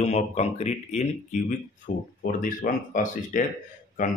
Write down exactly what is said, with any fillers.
of concrete in cubic foot. For this one, first step,